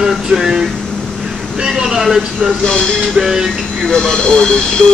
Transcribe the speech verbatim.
Big on Alex Lesnar Lübeck über mein altes Schluss.